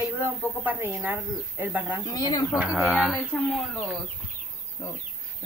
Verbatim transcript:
Ayuda un poco para rellenar el barranco. Miren, un poco que ya le echamos los... los